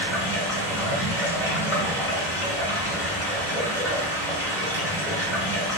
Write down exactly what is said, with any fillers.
(no speech)